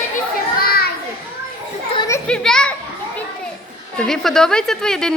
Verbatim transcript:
Тобі подобається твоє день?